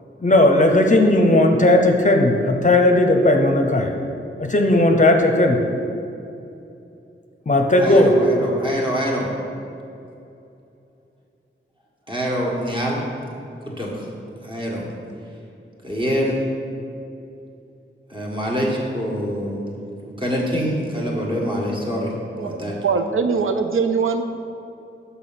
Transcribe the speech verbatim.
No, like a chin you want that to ken, a tiger did a peg on a guy. A chin you want that to ken. Matego. I know, I know. Arrow, Nyal, Kutuk, Arrow. Kayen, Malay, Kanating, Kalabale, Malay, sorry about that. Anyone, a genuine.